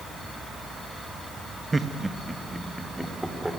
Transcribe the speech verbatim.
(no speech)